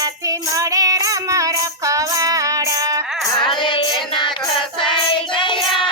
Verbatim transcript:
થી મળે રામ રખવાડા.